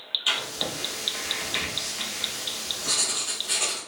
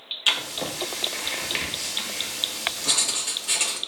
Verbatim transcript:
(no speech)